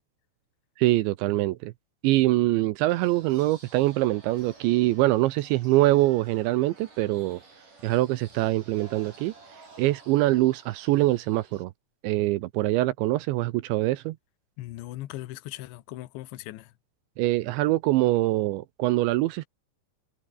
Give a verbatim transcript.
Sí, totalmente. Y mm, ¿sabes algo que nuevo que están implementando aquí? Bueno, no sé si es nuevo generalmente, pero es algo que se está implementando aquí. Es una luz azul en el semáforo. Eh, ¿por allá la conoces o has escuchado de eso? No, nunca lo había escuchado. ¿Cómo, cómo funciona? Eh, es algo como cuando la luz